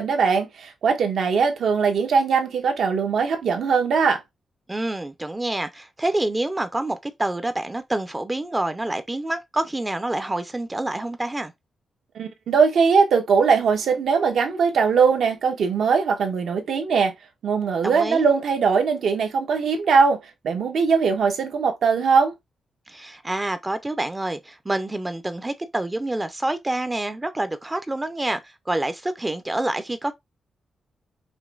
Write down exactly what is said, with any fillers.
đó bạn. Quá trình này á, thường là diễn ra nhanh khi có trào lưu mới hấp dẫn hơn đó. Ừm, chuẩn nha. Thế thì nếu mà có một cái từ đó bạn nó từng phổ biến rồi nó lại biến mất, có khi nào nó lại hồi sinh trở lại không ta ha? Ừm, đôi khi á, từ cũ lại hồi sinh nếu mà gắn với trào lưu nè, câu chuyện mới hoặc là người nổi tiếng nè. Ngôn ngữ Đồng á, nó ý. luôn thay đổi nên chuyện này không có hiếm đâu. Bạn muốn biết dấu hiệu hồi sinh của một từ không? À, có chứ bạn ơi. Mình thì mình từng thấy cái từ giống như là sói ca nè, rất là được hot luôn đó nha, rồi lại xuất hiện trở lại khi có